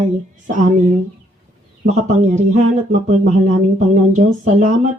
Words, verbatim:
sa amin. Makapangyarihan at mapagmahal naming Panginoon Diyos, salamat